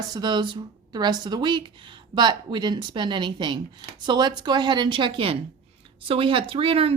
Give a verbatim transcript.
rest of those the rest of the week, but we didn't spend anything. So let's go ahead and check in. So we had three hundred